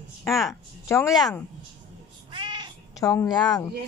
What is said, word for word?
啊，冲凉，冲凉。